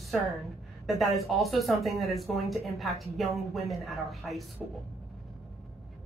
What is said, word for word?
concerned that that is also something that is going to impact young women at our high school.